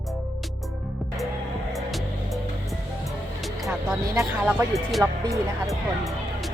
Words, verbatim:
ค่ะตอนนี้นะคะเราก็อยู่ที่ล็อบบี้นะคะทุกคน